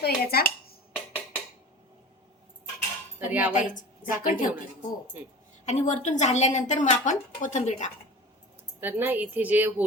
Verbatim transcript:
तो याचा तर यावर झाकण ठेवणार. हो आणि वरतून झाल्यानंतर मग आपण कोथिंबीर टाकू. तर ना इथे जे